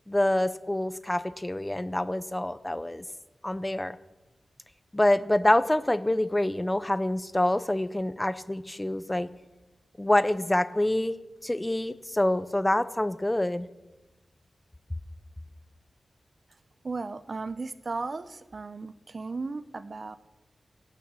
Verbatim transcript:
the school's cafeteria, and that was all that was on there. But but that sounds like really great, you know, having stalls so you can actually choose like what exactly to eat. So so that sounds good. Well, um, these stalls um, came about